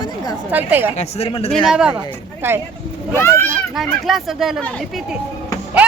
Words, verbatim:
चालतंय का? मी नाही बाबा काय नाही, मी क्लास द्यायला नाही, मी पिते.